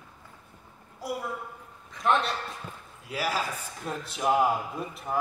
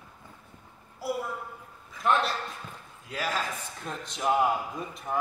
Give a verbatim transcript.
Over. Target. Yes, good job. Good target.